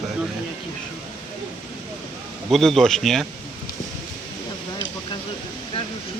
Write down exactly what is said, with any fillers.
Буде дощ, ні? Я знаю, показують, кажуть,